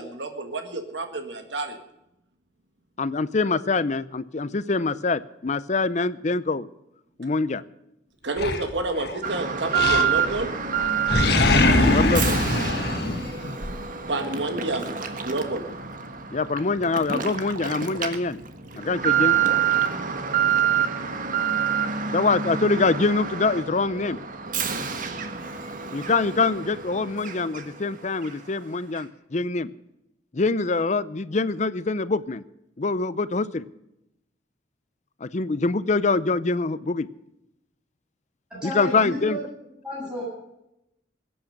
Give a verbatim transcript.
What is your problem with Atari? I'm, I'm saying my side, man. I'm, I'm still saying my side. My side, man, then go. Umonja. Can we support our sister coming to London? Palmonja, London. Yeah, Palmonja, I'll go Monja, I'm Monja again. I can't take him. That's why I told you guys, Jing up to that is the wrong name. You can't, you can't get all Monjang at the same time with the same Monjang Jing name. Jing is a lot. Jing is not. It's in the book, man. Go, go, go to history. I can book your your Jing book it. You can find things.